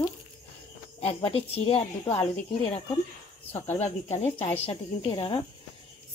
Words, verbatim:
এক বাটি চিড়ে আর দুটো আলু দিয়ে কিন্তু এরকম সকাল বা বিকালে চায়ের সাথে কিন্তু এরকম